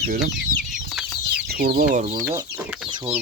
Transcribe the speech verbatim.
Çorba var burada. Çorba